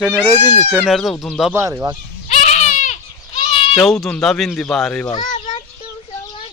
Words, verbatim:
Te nereye bindi? Te nerede? Udunda bari bak. Te udunda bindi bari bak.